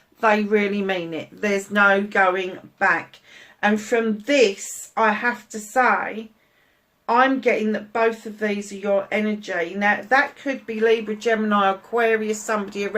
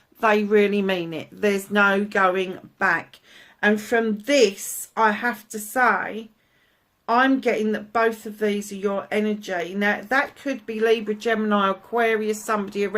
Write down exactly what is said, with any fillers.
they really mean it. There's no going back. And from this, I have to say, I'm getting that both of these are your energy. Now, that could be Libra, Gemini, Aquarius, somebody around